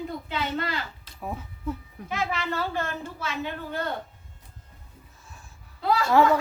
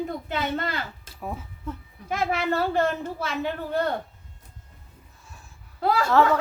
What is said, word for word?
ถูกใจมากอ๋อแค่พาน้องเดินทุกวันนะลูกเด้อ